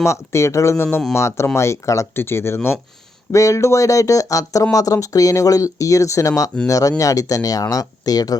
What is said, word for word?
തിയേറ്ററുകളിൽ നിന്നും മാത്രമായി കളക്ട് ചെയ്തിരുന്നു. വേൾഡ് വൈഡായിട്ട് അത്രമാത്രം സ്ക്രീനുകളിൽ ഈ ഒരു സിനിമ നിറഞ്ഞാടി തന്നെയാണ് തിയേറ്ററുകൾ